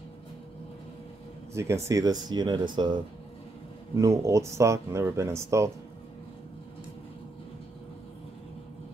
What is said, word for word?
As you can see, this unit is a new old stock, never been installed.